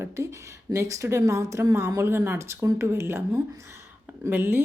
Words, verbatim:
కాబట్టి next day మాత్రం మామూలుగా నడుచుకుంటూ వెళ్ళాము. వెళ్ళి